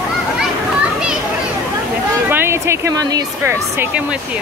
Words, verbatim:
Why don't you take him on these first? Take him with you.